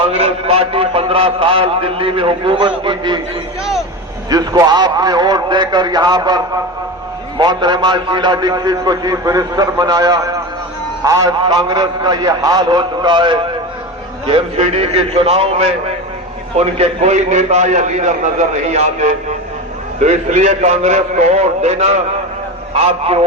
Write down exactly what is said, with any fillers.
Congress party पंद्रह साल दिल्ली में हुकूमत की थी, जिसको आपने वोट देकर यहाँ पर मोहतरमा शीला दीक्षित को चीफ मिनिस्टर बनाया। आज कांग्रेस का ये हाल हो चुका है कि एमपीडी के चुनाव में उनके कोई नेता या लीडर नजर नहीं आते। तो इसलिए कांग्रेस को वोट देना आपकी